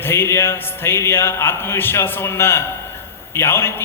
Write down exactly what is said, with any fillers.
ಧೈರ್ಯ, ಸ್ಥೈರ್ಯ, ಆತ್ಮವಿಶ್ವಾಸವನ್ನು ಯಾವ ರೀತಿ